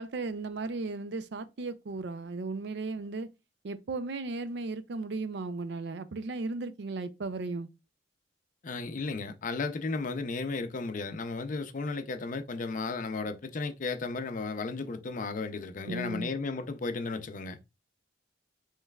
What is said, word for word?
காலத்துல இந்த மாரி வந்து சாத்தியக்கூறா? இது உண்மையிலேயே வந்து எப்பவுமே நேர்மை இருக்க முடியுமா உங்கனால? அப்படிலாம் இருந்திருக்கீங்களா இப்ப வரையும்? அ இல்லைங்க. எல்லாத்துட்டயும் நம்ம வந்து நேர்மையா இருக்க முடியாது. நம்ம வந்து சூழ்நிலைக்கு ஏத்த மாரி கொஞ்சம் மா நம்மளோட பிரச்சனைக்கு ஏத்த மாரி நம்ம வளைஞ்சு கொடுத்தும் ஆக வேண்டியது இருக்குங்க. ஏன்னா நம்ம ம். நேர்மையா மட்டும் போயிட்டு இருந்தோம்னு வச்சுக்கோங்க.